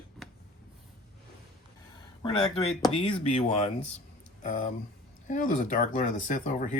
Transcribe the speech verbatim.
We're going to activate these B ones. Um, I know there's a Dark Lord of the Sith over here.